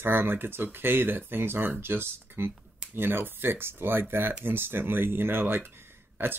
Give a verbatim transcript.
time. Like, it's okay that things aren't just, you know, fixed like that instantly, you know, like, that's